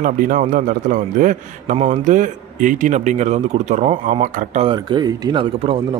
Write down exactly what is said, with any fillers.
அப்படின்னா வந்து அந்த இடத்துல வந்து நம்ம வந்து எயிட்டீன் அப்படிங்கிறத வந்து கொடுத்துட்றோம். ஆமாம், கரெக்டாக தான் இருக்குது எயிட்டீன். அதுக்கப்புறம் வந்து